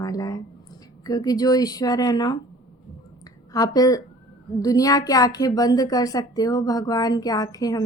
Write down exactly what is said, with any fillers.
वाला है, क्योंकि जो ईश्वर है ना, आप दुनिया की आंखें बंद कर सकते हो, भगवान की आंखें हम